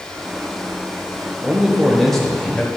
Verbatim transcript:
Only for an instant he had